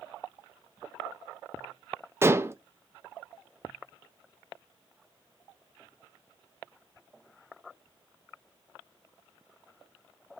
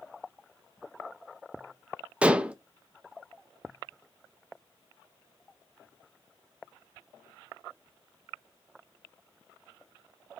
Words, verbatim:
(no speech)